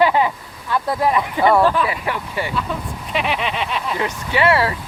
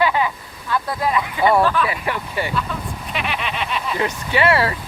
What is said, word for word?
After that, I can. Oh, okay, okay. I'm scared. You're scared?